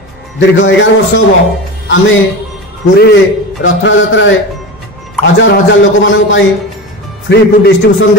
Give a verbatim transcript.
दीर्घ एगार वर्ष हम आम पुरी रथयात्रा हजार हजार लोक मान फ्री फूड डिस्ट्रीब्यूशन